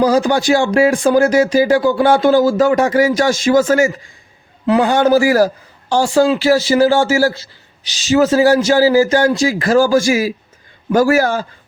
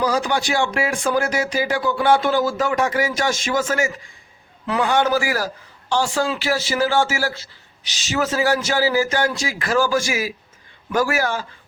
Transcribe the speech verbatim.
महत्त्वाची अपडेट समोर येते. थेट कोकणातून उद्धव ठाकरेंच्या शिवसेनेत महाडमधील असंख्य शिंदगडातील शिवसैनिकांची आणि नेत्यांची घरवापसी. बघूया